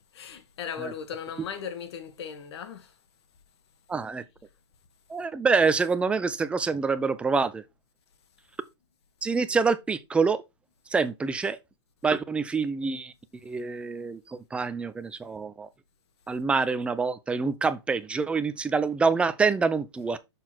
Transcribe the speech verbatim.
Era voluto, non ho mai dormito in tenda. Ah, ecco. Eh beh, secondo me queste cose andrebbero provate. Si inizia dal piccolo, semplice, vai con i figli, eh, il compagno, che ne so, al mare una volta in un campeggio, inizi da, da una tenda non tua.